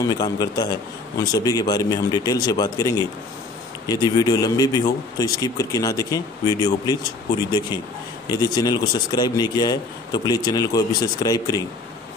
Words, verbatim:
में काम करता है उन सभी के बारे में हम डिटेल से बात करेंगे। यदि वीडियो लंबी भी हो तो स्किप करके ना देखें, वीडियो को प्लीज़ पूरी देखें। यदि चैनल को सब्सक्राइब नहीं किया है तो प्लीज़ चैनल को अभी सब्सक्राइब करें।